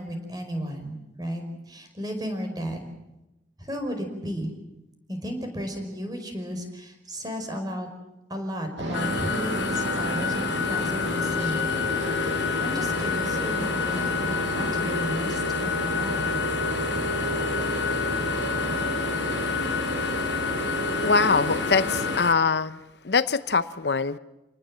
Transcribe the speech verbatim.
with anyone, right? Living or dead, who would it be? You think the person you would choose says a lot, a lot about who these others would possibly see. I'm just curious who would add onto your list of Wow, that's uh that's a tough one.